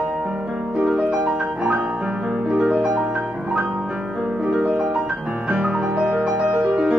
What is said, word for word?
(no speech)